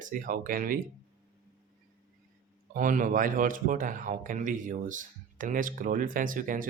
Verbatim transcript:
See how can we on mobile hotspot and how can we use. Then guys, scroll it friends, you can see